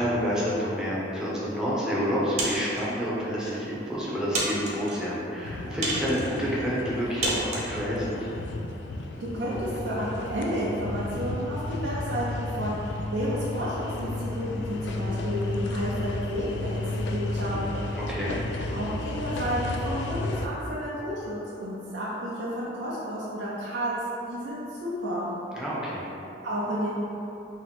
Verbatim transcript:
begeisterte mehr. Für unsere Nordseeurlaubs suche ich spannende und verlässliche Infos über das Leben im Ozean. Wo finde ich denn gute Quellen, die wirklich auch noch aktuell sind? Du könntest für aktuelle Informationen auf die Webseite von Meeresforschungsinstituten wie zum Beispiel die I F W Institut schauen. Okay. Auf die Seite vom Bundesamt für Naturschutz und Sachbücher von Kosmos oder Karls, die sind super. Ah, okay. Auch in den